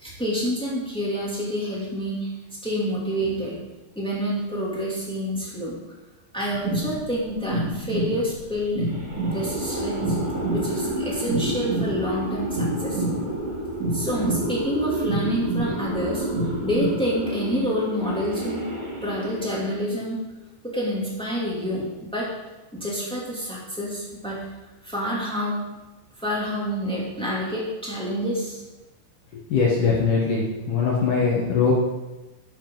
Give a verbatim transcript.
Patience and curiosity help me stay motivated even when progress seems slow. I also think that failures build resilience, which is essential for long term success. So, speaking of learning from others, do you think any role models in travel journalism who can inspire you, but just for the success, but for how for how na- navigate challenges? Yes, definitely. One of my role